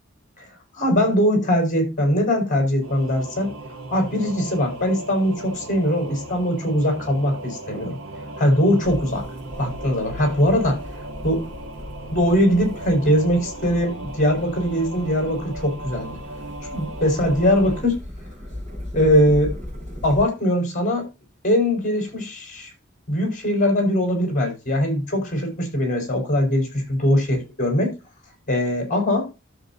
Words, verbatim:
A, ben Doğu'yu tercih etmem. Neden tercih etmem dersen, abi birincisi bak ben İstanbul'u çok sevmiyorum ama İstanbul'a çok uzak kalmak da istemiyorum. Ha, Doğu çok uzak baktığın zaman. Ha, bu arada Do Doğu'ya gidip ha, gezmek isterim. Diyarbakır'ı gezdim. Diyarbakır çok güzeldi. Çünkü mesela Diyarbakır, e, abartmıyorum sana, en gelişmiş büyük şehirlerden biri olabilir belki. Yani çok şaşırtmıştı beni mesela o kadar gelişmiş bir Doğu şehri görmek. E, ama